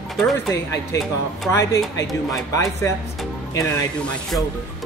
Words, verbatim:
Thursday, I take off. Friday, I do my biceps, and then I do my shoulders.